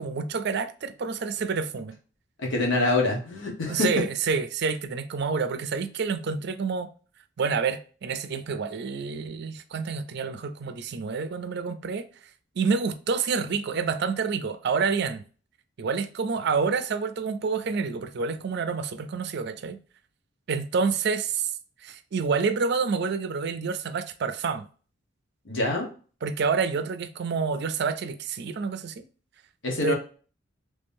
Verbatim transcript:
como mucho carácter para usar ese perfume. Hay que tener ahora. Sí, sí, sí, hay que tener como aura, porque sabéis que lo encontré como, bueno, a ver, en ese tiempo igual, ¿cuántos años tenía? A lo mejor como diecinueve cuando me lo compré, y me gustó, sí es rico, es bastante rico. Ahora bien, igual es como, ahora se ha vuelto como un poco genérico, porque igual es como un aroma súper conocido, ¿cachai? Entonces, igual he probado, me acuerdo que probé el Dior Sauvage Parfum, ¿Ya? porque ahora hay otro que es como Dior Sauvage Elixir, una cosa así. Ese no,